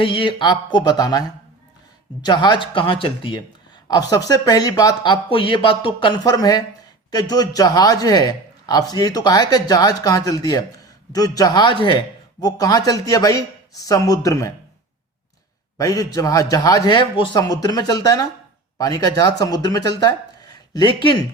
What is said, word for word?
ये आपको बताना है। जहाज कहाँ चलती है? अब सबसे पहली बात आपको ये बात तो कंफर्म है कि जो जहाज है, आपसे यही तो कहा है कि जहाज कहाँ चलती है। जो जहाज है वो कहाँ चलती है भाई? समुद्र में। भाई जो जहाज है वो समुद्र में चलता है ना, पानी का जहाज समुद्र में चलता है। लेकिन